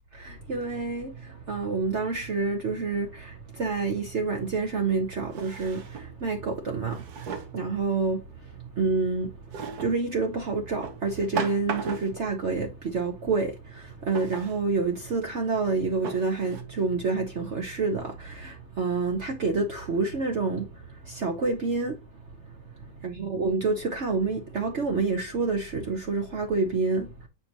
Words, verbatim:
因为，呃，我们当时就是在一些软件上面找的是卖狗的嘛，然后，嗯，就是一直都不好找，而且这边就是价格也比较贵，呃，然后有一次看到了一个，我觉得还就我们觉得还挺合适的，嗯，他给的图是那种小贵宾。然后我们就去看，我们然后给我们也说的是，就是说是花贵宾，